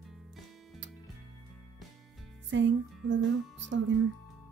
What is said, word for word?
Saying Lulu Slogan.